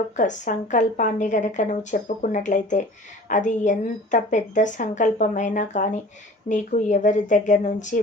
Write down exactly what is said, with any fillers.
యొక్క సంకల్పాన్ని గనక నువ్వు చెప్పుకున్నట్లయితే అది ఎంత పెద్ద సంకల్పమైనా కానీ నీకు ఎవరి దగ్గర నుంచి